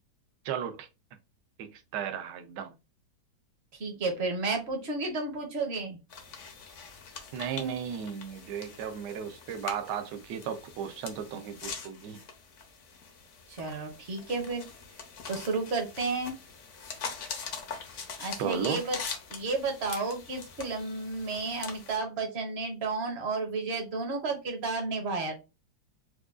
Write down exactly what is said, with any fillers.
चलो ठीक, फिक्स तय रहा एकदम। ठीक है, फिर मैं पूछूंगी तुम पूछोगे? नहीं नहीं, जो है कि अब मेरे उस पे बात आ चुकी है तो अब क्वेश्चन तो तुम ही पूछोगी। चलो ठीक है, फिर तो शुरू करते हैं। अच्छा, चलो। ये बत, ये बताओ किस फिल्म में अमिताभ बच्चन ने डॉन और विजय दोनों का किरदार निभाया?